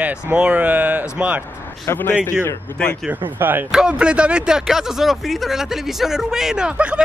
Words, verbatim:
Yes, more uh, smart. Have a nice Thank you. Thank you. Bye. Completamente a caso sono finito nella televisione rumena. Ma come